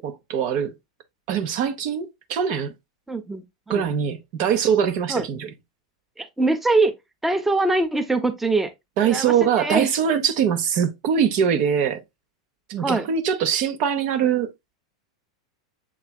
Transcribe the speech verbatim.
もっとある。あ、でも最近、去年うんうん。ぐはい。らいにダイソーができました、は近所に。い。めっちゃいい。ダイソーはないんですよ、こっちに。ダイ羨ましソーが、ダイい。ソーがちょっと今すっごい勢いで、でもはい。逆にちょっと心配になる